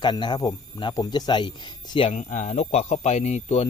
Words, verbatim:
กันนะครับผมนะผมจะใส่เสียงอ่านกกวักเข้าไปในตัว